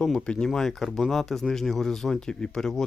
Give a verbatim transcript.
Тому піднімає карбонати з нижніх горизонтів і переводить